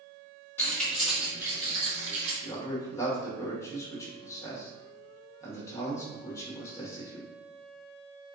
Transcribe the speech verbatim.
Roderick loved the virtues which he possessed, and the talents of which he was destitute.